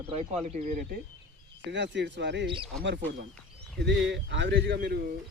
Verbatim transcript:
Dry quality variety Srinath seeds వారి Amar four one. ఇది యావరేజ్గా మీరు